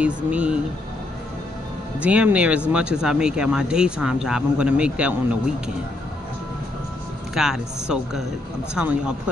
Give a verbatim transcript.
Me damn near as much as I make at my daytime job. I'm gonna make that on the weekend. God is so good. I'm telling y'all, put